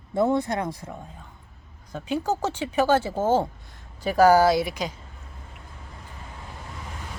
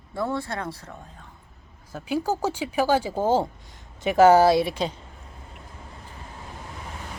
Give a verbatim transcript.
너무 사랑스러워요. 그래서 핑크꽃이 펴가지고 제가 이렇게